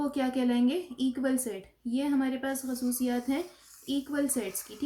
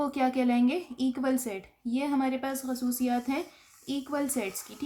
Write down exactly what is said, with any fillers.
वो क्या कहलाएंगे, इक्वल सेट। ये हमारे पास खसूसियात हैं इक्वल सेट्स की।